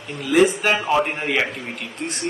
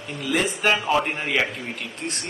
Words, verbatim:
in less than ordinary activity. This